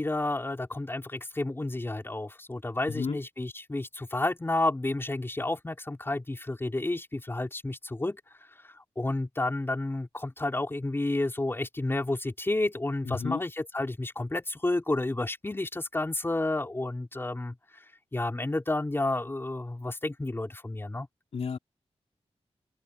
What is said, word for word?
wieder, äh da kommt einfach extreme Unsicherheit auf. So, da weiß ich Mhm. nicht, wie ich wie ich zu verhalten habe, wem schenke ich die Aufmerksamkeit, wie viel rede ich, wie viel halte ich mich zurück? Und dann dann kommt halt auch irgendwie so echt die Nervosität und was Mhm. mache ich jetzt? Halte ich mich komplett zurück oder überspiele ich das Ganze? Und, ähm, ja, am Ende dann, ja, äh, was denken die Leute von mir, ne? Ja.